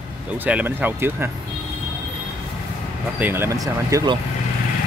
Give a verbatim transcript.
Đủ xe lên bánh sau trước ha. Có tiền là lên bánh bánh trước luôn.